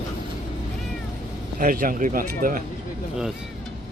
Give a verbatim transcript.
Her can kıymetli değil mi? Evet.